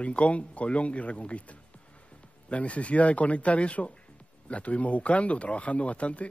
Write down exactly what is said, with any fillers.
Rincón, Colón y Reconquista. La necesidad de conectar eso la estuvimos buscando, trabajando bastante.